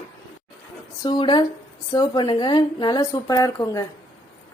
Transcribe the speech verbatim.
சூடாக சர்வ் பண்ணுங்க. நல்லா சூப்பராக இருக்குங்க.